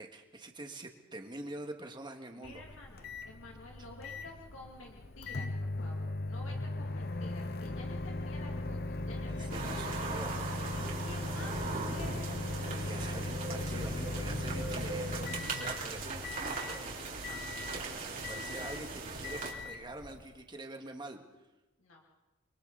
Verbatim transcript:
Existen siete mil millones de personas en el mundo. Mira, hermano, Emmanuel, no vengas con mentiras, por favor. No vengas con mentiras. Que ya yo tenía la respuesta. Ya yo tenía la respuesta. Parecía alguien que quiere fregarme, alguien que quiere verme mal.